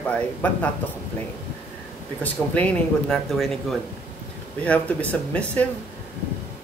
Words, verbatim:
but not to complain, because complaining would not do any good. We have to be submissive